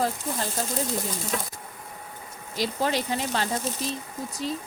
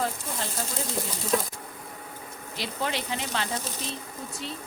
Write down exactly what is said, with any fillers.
একটু হালকা করে ভেজে নেব। এরপর এখানে বাঁধাকপি কুচি,